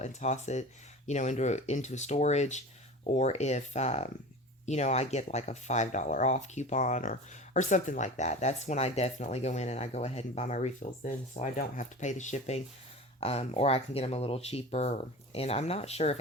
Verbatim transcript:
and toss it, you know, into, into storage. Or if, um, you know, I get like a five dollar off coupon or, or something like that. That's when I definitely go in and I go ahead and buy my refills then, so I don't have to pay the shipping. Um, or I can get them a little cheaper. And I'm not sure if